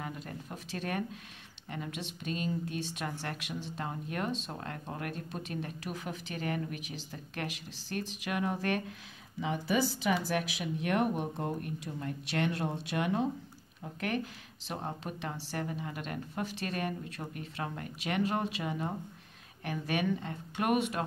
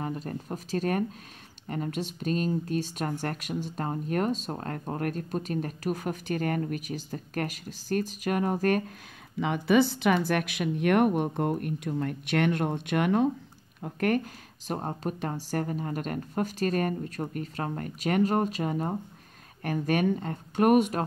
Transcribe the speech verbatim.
one hundred fifty rand, and I'm just bringing these transactions down here. So I've already put in the two hundred fifty rand, which is the cash receipts journal there. Now this transaction here will go into my general journal. Okay, so I'll put down seven hundred fifty rand, which will be from my general journal, and then I've closed off